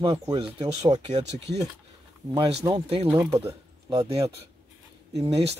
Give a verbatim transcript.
Uma coisa, tem os soquetes aqui, mas não tem lâmpada lá dentro e nem